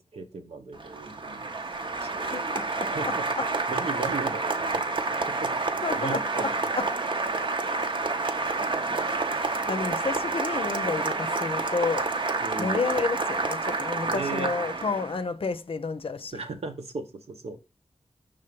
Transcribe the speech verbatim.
閉店漫才。あの久しぶりに読んだりとかすると盛り上がりますよね。ちょっと昔の本、あのペースで飲んじゃうし。そうそうそうそう。